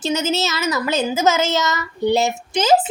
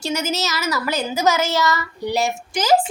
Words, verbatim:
ക്കുന്നതിനെയാണ് നമ്മൾ എന്ത് പറയാ ലെഫ്റ്റ്